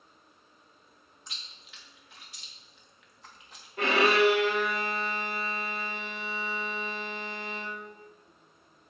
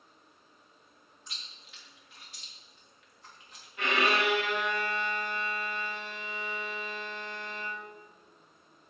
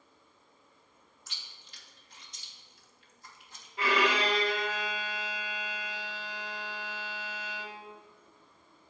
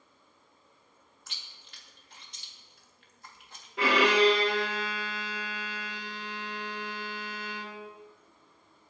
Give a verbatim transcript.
(no speech)